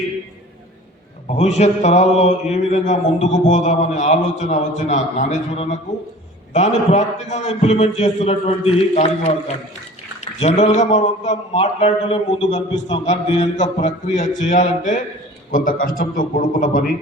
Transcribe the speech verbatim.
భవిష్యత్ తరాల్లో ఏ విధంగా ముందుకు పోదామనే ఆలోచన వచ్చిన జ్ఞానేశ్వరన్నకు దాన్ని ప్రాక్టికల్గా ఇంప్లిమెంట్ చేస్తున్నటువంటి కార్యవర్గానికి జనరల్గా మనమంతా మాట్లాడటమే ముందు కనిపిస్తాం, కానీ దీని వెనుక ప్రక్రియ చేయాలంటే కొంత కష్టంతో కూడుకున్న పని.